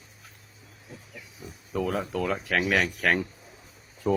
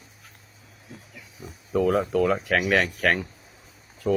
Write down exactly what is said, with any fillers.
โตแล้วโตแล้วแข็งแรงแข็ง